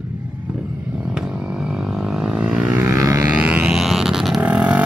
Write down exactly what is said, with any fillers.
(no speech)